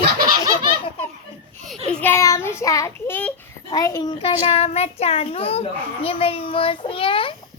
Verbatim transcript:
इसका नाम है साक्षी और इनका नाम है चानू। ये मेरी मौसी है।